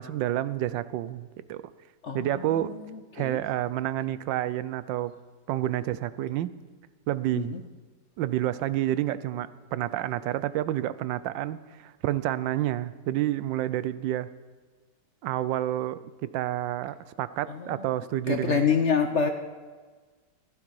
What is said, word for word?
masuk dalam jasaku gitu. Oh. Jadi aku kayak uh, menangani klien atau pengguna jasaku ini lebih lebih luas lagi. Jadi nggak cuma penataan acara, tapi aku juga penataan rencananya. Jadi mulai dari dia awal kita sepakat atau setuju dengan planningnya apa